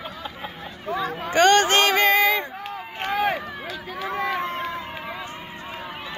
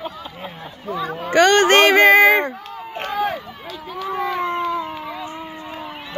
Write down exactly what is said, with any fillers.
Go, Xavier!